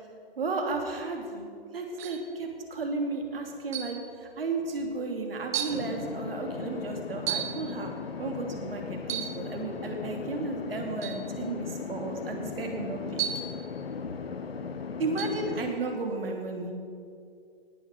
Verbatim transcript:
Well, I've had like this guy kept calling me, asking like, "Aren't you going? Have you left?" I was like, "Okay, let me just tell her." I told her, "Don't go to the market, please." But I mean, I, mean, I came to the more than ten missed calls, and this guy did not pick. Imagine I did not go with my money.